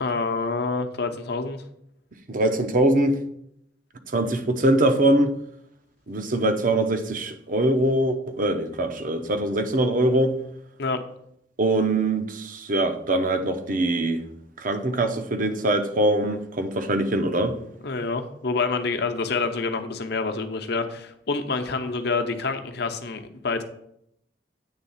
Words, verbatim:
Äh, dreizehntausend. dreizehntausend. zwanzig Prozent davon bist du bei zweihundertsechzig Euro. Äh, nee, Quatsch, äh, zweitausendsechshundert Euro. Ja. Und ja, dann halt noch die Krankenkasse für den Zeitraum. Kommt wahrscheinlich hin, oder? Ja, wobei man die, also das wäre dann sogar noch ein bisschen mehr, was übrig wäre. Und man kann sogar die Krankenkassen bei